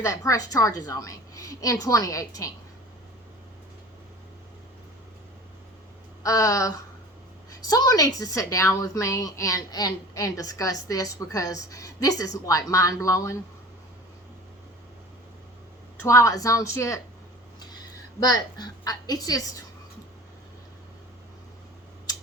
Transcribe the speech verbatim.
that pressed charges on me in twenty eighteen. Uh, someone needs to sit down with me and, and, and discuss this, because this is like mind-blowing. Twilight Zone shit. But it's just...